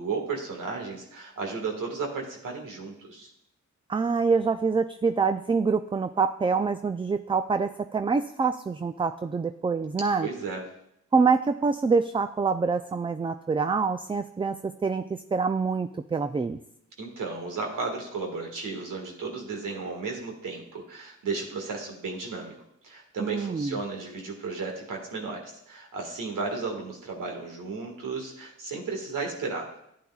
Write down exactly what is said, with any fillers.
ou personagens ajuda todos a participarem juntos. Ah, eu já fiz atividades em grupo no papel, mas no digital parece até mais fácil juntar tudo depois, né? Pois é. Como é que eu posso deixar a colaboração mais natural, sem as crianças terem que esperar muito pela vez? Então, usar quadros colaborativos onde todos desenham ao mesmo tempo deixa o processo bem dinâmico. Também Hum, funciona dividir o projeto em partes menores. Assim, vários alunos trabalham juntos, sem precisar esperar.